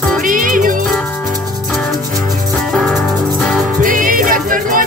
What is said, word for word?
Corillo.